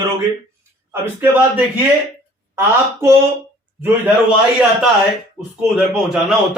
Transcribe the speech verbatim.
करोगे। अब इसके बाद देखिए आपको जो इधर y आता है उसको उधर पहुंचाना होता है।